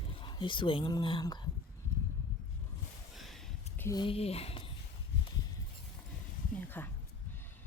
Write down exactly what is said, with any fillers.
สวยๆงามๆค่ะโอเคเนี่ยค่ะ